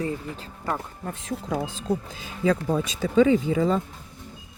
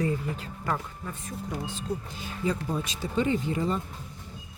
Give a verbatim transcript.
Так, на всю краску, як бачите, перевірила.